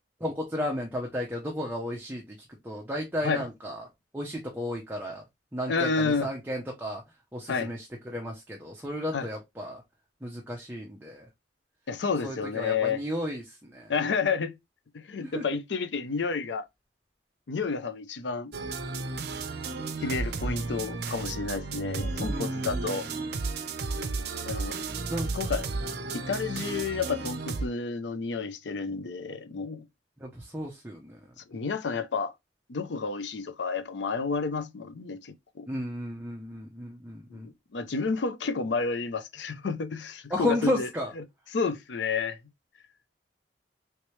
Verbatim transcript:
豚骨ラーメン食べたいけどどこが美味しいって聞くと大体はい。なんか美味しいとこ多いから何う軒かに、ん。さんけんとかおすはい。すめしてくれますけど、それだとはい。やっぱ難しいんで、や、そうですよそういう時はやっぱね。匂いっすね。やっぱ行ってみて匂いが、匂いが多分一番決めるポイントかもしれないですね。豚骨だと。でも、うん今回、至る中やっぱ豚骨の匂いしてるんで、もやっぱそうっすよね。う、皆さんやっぱ、どこが美味しいとか、やっぱ迷われますもんね、結構。うんうんうんうんうんうんうん。まあ自分も結構迷いますけど、あ、福岡本住んで。当っすか？そうですね。